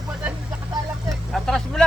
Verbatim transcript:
Atras mo lang.